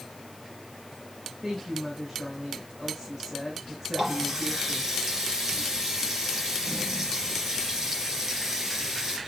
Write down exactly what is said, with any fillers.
Thank you, Mother Charlene, Elsie said, accepting the gift.